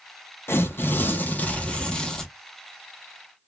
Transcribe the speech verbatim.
(no speech)